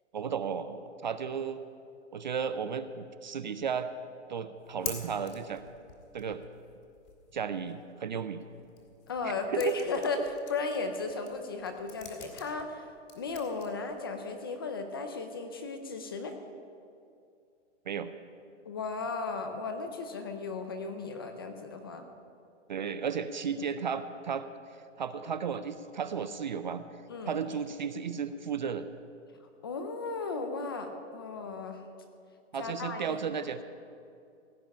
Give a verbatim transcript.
我不懂哦，他就我觉得我们私底下都讨论他了，就讲这个家里很有米。哦，对，不然也支撑不起他度假的。诶，他没有拿奖学金或者带学金去支持咩？没有。哇哇，那确实很有很有米了，这样子的话。对，而且期间他他他不他跟我一他是我室友嘛，他的嗯。租金是一直付着的。哦，哇哇，他就是家大耶。吊着那间